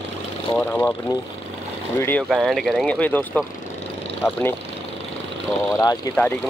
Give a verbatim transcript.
और हम अपनी वीडियो का एंड करेंगे भाई दोस्तों अपनी। और आज की तारीख में